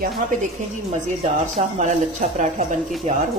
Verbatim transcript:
यहाँ पे देखें जी, मजेदार सा हमारा लच्छा पराठा बनके तैयार हो